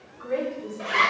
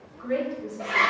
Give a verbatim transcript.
Great decision.